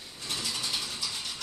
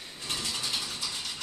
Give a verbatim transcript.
(no speech)